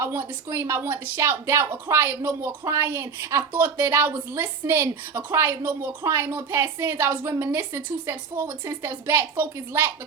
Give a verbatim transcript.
I want to scream, I want to shout, doubt, a cry of no more crying. I thought that I was listening, a cry of no more crying on past sins. I was reminiscing, two steps forward, ten steps back, focus lack, the